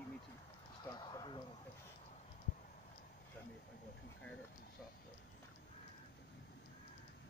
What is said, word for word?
meeting starts everyone okay. Tell me if I go too hard or too soft.